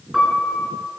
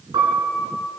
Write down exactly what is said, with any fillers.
(no speech)